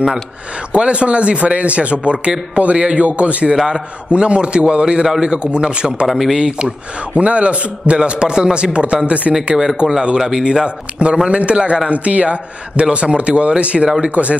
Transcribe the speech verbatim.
¿Cuáles son las diferencias o por qué podría yo considerar una amortiguadora hidráulica como una opción para mi vehículo? Una de las, de las partes más importantes tiene que ver con la durabilidad. Normalmente la garantía de los amortiguadores hidráulicos es